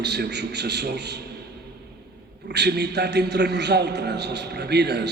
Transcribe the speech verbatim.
els seus successors. Proximitat entre nosaltres, els preveres,